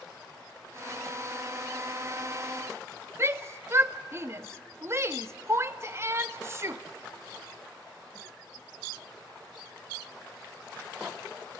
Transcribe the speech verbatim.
Mister Penis, please point and shoot.